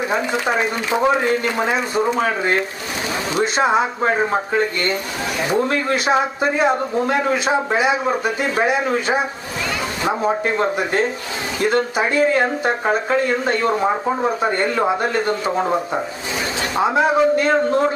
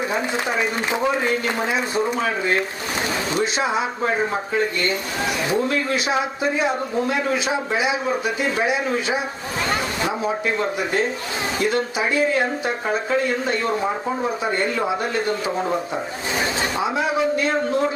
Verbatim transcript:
ಹಂಚುತ್ತಾರೆ. ಇದನ್ನ ತಗೋರಿ, ನಿಮ್ಮ ಮನ್ಯಾಗ ಶುರು ಮಾಡ್ರಿ, ವಿಷ ಹಾಕ್ಬೇಡ್ರಿ ಮಕ್ಕಳಿಗೆ. ಭೂಮಿಗೆ ವಿಷ ಹಾಕ್ತರಿ, ಅದು ಭೂಮಿಯಾಗ ವಿಷ ಬೆಳೆಯಾಗ ಬರ್ತೈತಿ, ಬೆಳೆಯನ್ ವಿಷ ನಮ್ಮ ಹೊಟ್ಟಿಗೆ ಬರ್ತೈತಿ. ಇದನ್ನ ತಡೀರಿ ಅಂತ ಕಳಕಳಿಯಿಂದ ಇವ್ರು ಮಾಡ್ಕೊಂಡು ಬರ್ತಾರೆ. ಎಲ್ಲೂ ಅದಲ್ಲಿ ಇದನ್ನ ತಗೊಂಡು ಬರ್ತಾರೆ. ಆಮ್ಯಾಗ ಒಂದ್ ನೀರ್ ನೂರ್